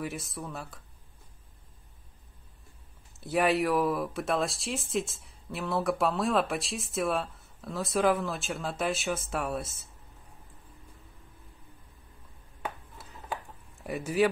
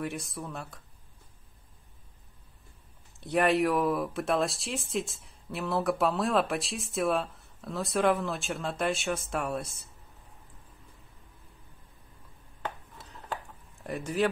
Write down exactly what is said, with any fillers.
рисунок. Я ее пыталась чистить, немного помыла, почистила, но все равно чернота еще осталась. Две